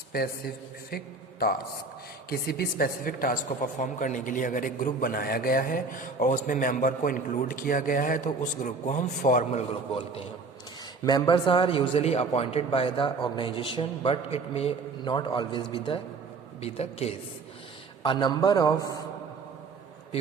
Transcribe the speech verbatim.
Specific task, किसी भी specific task को परफॉर्म करने के लिए अगर एक ग्रुप बनाया गया है और उसमें मेंबर को इंक्लूड किया गया है तो उस ग्रुप को हम फॉर्मल ग्रुप बोलते हैं। Members are usually appointed by the organisation but it may not always be the be the case. A number of